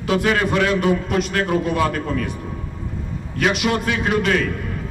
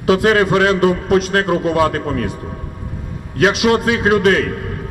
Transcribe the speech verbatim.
то цей референдум почне крокувати по місту. Якщо цих людей